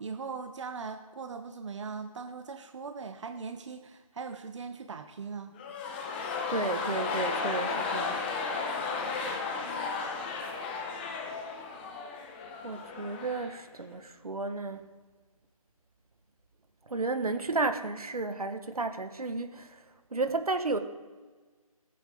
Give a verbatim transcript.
以后将来过得不怎么样，到时候再说呗，还年轻，还有时间去打拼啊。对对对对。我觉得怎么说呢？我觉得能去大城市还是去大城市于，我觉得它但是有